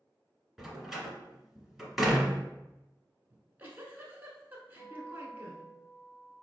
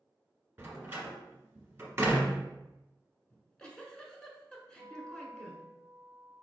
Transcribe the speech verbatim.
You're quite good.